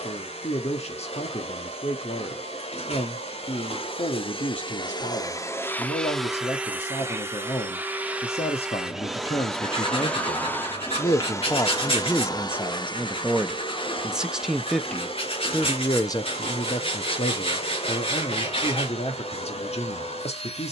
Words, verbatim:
for Theodosius conquered them with great glory, and, being fully reduced to his power, and no longer selected a sovereign of their own, was satisfied with the terms which he granted them, lived and fought under his ensigns and authority. In sixteen fifty, thirty years after the introduction of slavery, there were only three hundred Africans in Virginia. Just with these